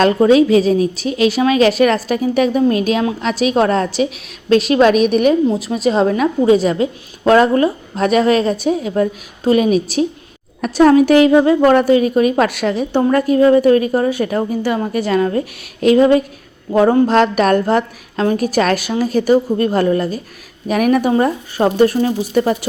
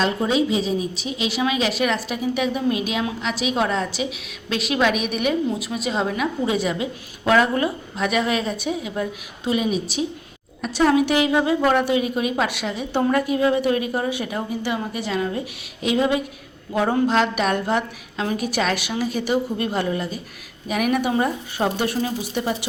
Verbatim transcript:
লাল করেই ভেজে নিচ্ছি। এই সময় গ্যাসের আঁচটা কিন্তু একদম মিডিয়াম আঁচেই করা আছে, বেশি বাড়িয়ে দিলে মুচমুচে হবে না, পুড়ে যাবে। বড়াগুলো ভাজা হয়ে গেছে, এবার তুলে নিচ্ছি। আচ্ছা, আমি তো এইভাবে বড়া তৈরি করি পাট শাকে, তোমরা কিভাবে তৈরি করো সেটাও কিন্তু আমাকে জানাবে। এইভাবে গরম ভাত, ডাল ভাত, এমনকি চায়ের সঙ্গে খেতেও খুবই ভালো লাগে। জানি না তোমরা শব্দ শুনে বুঝতে পারছো